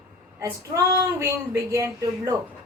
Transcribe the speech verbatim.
A strong wind began to blow.